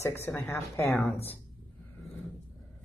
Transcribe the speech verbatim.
six and a half pounds.